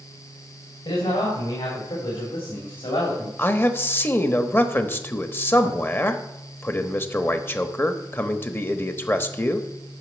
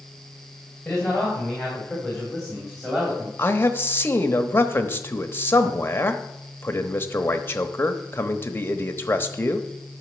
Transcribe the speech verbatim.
It is not often we have the privilege of listening to so eloquent "I have seen a reference to it somewhere," put in Mister Whitechoker, coming to the Idiot's rescue.